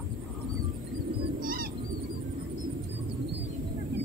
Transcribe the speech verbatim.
(no speech)